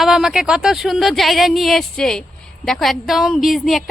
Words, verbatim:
বাবা আমাকে কত সুন্দর জায়গায় নিয়ে এসছে, দেখো একদম বিজনি একটা